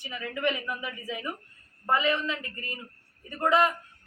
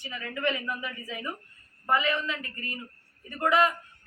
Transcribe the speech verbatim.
ఇచ్చిన రెండు వేల ఎనిమిది వందల డిజైన్ భలే ఉందండి గ్రీన్. ఇది కూడా